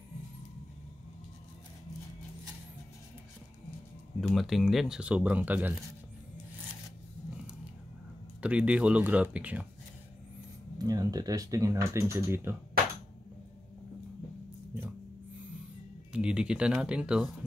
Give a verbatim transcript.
Dumating din sa sobrang tagal. three D holographic siya. Yan, tetestingin natin siya dito. Yan. Didikitan natin to.